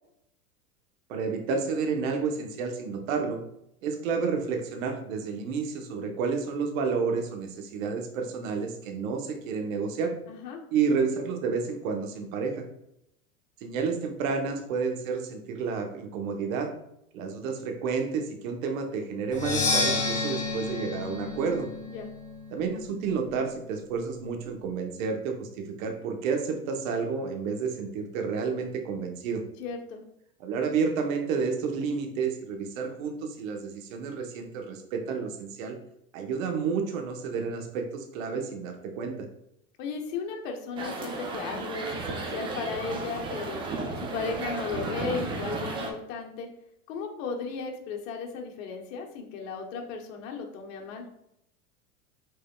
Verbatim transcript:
Para evitar ceder en algo esencial sin notarlo, es clave reflexionar desde el inicio sobre cuáles son los valores o necesidades personales que no se quieren negociar y revisarlos de vez en cuando sin pareja. Señales tempranas pueden ser sentir la incomodidad, las dudas frecuentes y que un tema te genere malestar incluso después de llegar a un acuerdo. Ya. También es útil notar si te esfuerzas mucho en convencerte o justificar por qué aceptas algo en vez de sentirte realmente convencido. Cierto. Hablar abiertamente de estos límites y revisar juntos si las decisiones recientes respetan lo esencial ayuda mucho a no ceder en aspectos claves sin darte cuenta. Oye, si una persona siente que algo es esencial para ella, pero su pareja no lo ve igual de importante, ¿cómo podría expresar esa diferencia sin que la otra persona lo tome a mal?